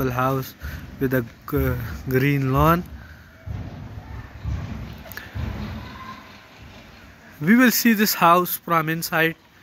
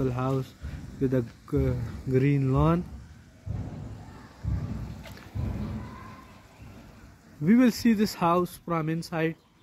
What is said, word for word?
house with a uh, green lawn. We will see this house from inside.